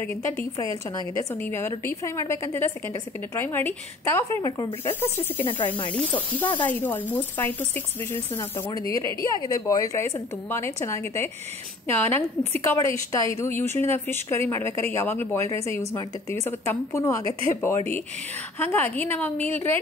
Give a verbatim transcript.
ಗಿಂತ deep fry ಅಲ್ಲಿ ಚೆನ್ನಾಗಿದೆ. ಸೊ ನೀವು ಯಾರು ಡೀಪ್ ಫ್ರೈ ಮಾಡಬೇಕಂತಿದ್ರೆ ಸೆಕೆಂಡ್ ರೆಸಿಪಿನ ಟ್ರೈ ಮಾಡಿ. ತವಾ ಫ್ರೈ ಮಾಡ್ಕೊಂಡ್ಬಿಟ್ರೆ ಫಸ್ಟ್ ರೆಸಿಪಿನ ಟ್ರೈ ಮಾಡಿ. ಸೊ ಇವಾಗ ಇದು almost five to six whistles ನಾವು ತೊಗೊಂಡಿದ್ದೀವಿ. ರೆಡಿ ಆಗಿದೆ ಬಾಯ್ಲ್ಡ್ ರೈಸ್ ಅಂತ ತುಂಬಾ ಚೆನ್ನಾಗಿದೆ. ನಂಗೆ ಸಿಕ್ಕಾಪಟ್ಟೆ ಇಷ್ಟ ಇದು. ಯೂಶ್ವಲಿ ನಾವು ಫಿಶ್ ಕರಿ ಮಾಡ್ಬೇಕಾದ್ರೆ ಯಾವಾಗಲೂ ಬಾಯ್ಲ್ಡ್ ರೈಸೇ ಯೂಸ್ ಮಾಡ್ತಿರ್ತೀವಿ. ಸ್ವಲ್ಪ ತಂಪೂ ಆಗುತ್ತೆ ಬಾಡಿ. ಹಾಗಾಗಿ ನಮ್ಮ ಮೀಲ್ ರೆಡಿ.